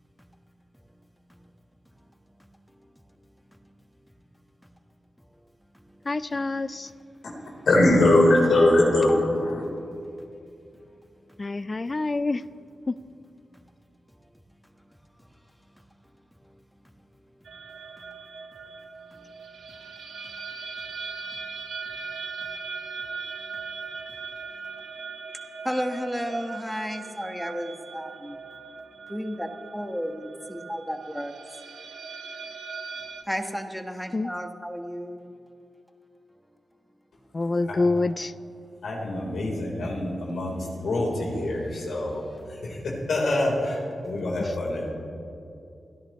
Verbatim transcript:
Hi, Charles. Hello, hello, hello. Hi, hi, hi. Hello, hello, hi. Sorry, I was um, doing that poll and see how that works. Hi, Sanjana. Hi, Charles. How are you? All I, good. I am amazing. I'm amongst royalty here, so we're gonna have fun there.